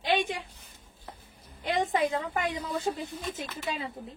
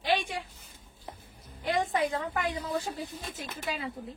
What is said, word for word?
এই যে L size, আমার পায়জামা অবশ্য বেশি নিচে, একটু টাইনা তুলি।